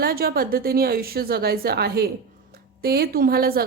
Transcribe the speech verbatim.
ज्या पद्धतीने आयुष्य जगायचं आहे ते तुम्हाला